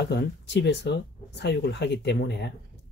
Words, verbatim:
집에서 사육을 하기 때문에